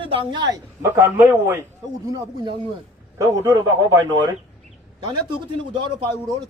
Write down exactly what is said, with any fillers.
Bang nhai. Makan mấy uồi. Kau udah nak aku nyang nuan. Kau udah nak aku bayar nori. Jangan tu kita ni udah ada five euro.